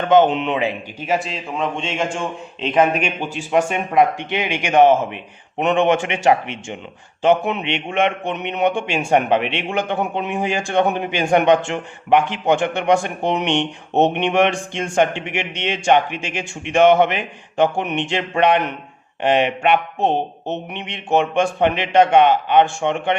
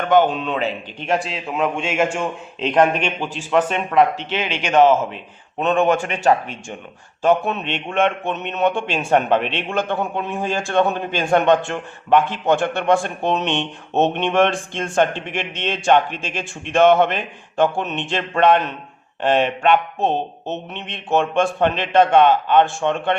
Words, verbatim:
বা অন্য র্যাঙ্কে, ঠিক আছে? তোমরা বুঝেই গেছো এইখান থেকে পঁচিশ পার্সেন্ট প্রার্থীকে রেখে দেওয়া হবে পনেরো বছরের চাকরির জন্য, তখন রেগুলার কর্মীর মতো পেনশন পাবে। রেগুলার তখন কর্মী হয়ে যাচ্ছে, তখন তুমি পেনশন পাচ্ছ। বাকি পঁচাত্তর পার্সেন্ট কর্মী অগ্নিবীর স্কিল সার্টিফিকেট দিয়ে চাকরি থেকে ছুটি দেওয়া হবে, তখন নিজের প্রাণ প্রাপ্য অগ্নিবীর কর্পাস ফান্ডের টাকা আর সরকারের